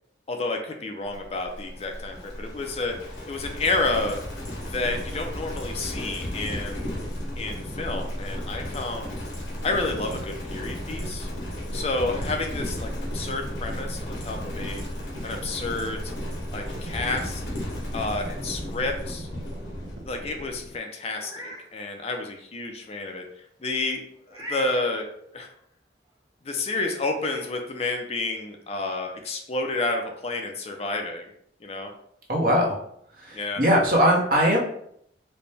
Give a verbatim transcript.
although I could be wrong about the exact time frame, but it was a it was an era that you don't normally see in in film, and I found I really love a good period piece. So having this like absurd premise on top of a an absurd like cast uh, and script, like it was fantastic, and I was a huge fan of it. The the the series opens with the man being uh, exploded out of a plane and surviving. You know? Oh wow. Yeah. Yeah. So I'm I am